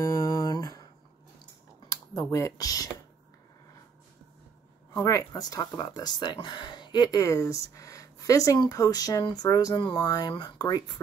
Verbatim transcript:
Moon, the Witch. All right, let's talk about this thing. It is Fizzing Potion, Frozen Lime, Grapefruit.